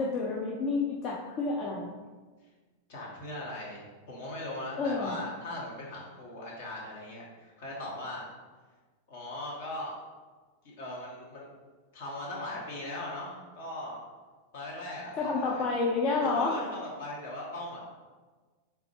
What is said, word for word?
The Remit นี่จัดเพื่ออะไรจัดเพื่ออะไรผมก็ไม่รู้นะแต่ว่าถ้าผมไปถามครูอาจารย์อะไรเงี้ยเขาจะตอบว่าอ๋อก็เออมันมันทำมาตั้งหลายปีแล้วเนาะก็ตอนแรกๆอ่ะก็ทำต่อไปอย่างเงี้ยเหรอก็ทำต่อไปแต่ว่าต้องแบบ